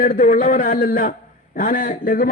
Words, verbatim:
എടുത്ത് ഉള്ളവരല്ല ഞാൻ ലഘുമ